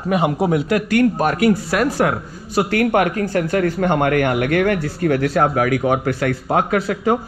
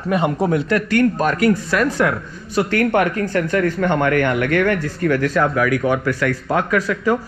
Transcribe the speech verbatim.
में हमको मिलते हैं तीन पार्किंग सेंसर। सो तीन पार्किंग सेंसर इसमें हमारे यहाँ लगे हुए हैं, जिसकी वजह से आप गाड़ी को और प्रिसाइज पार्क कर सकते हो।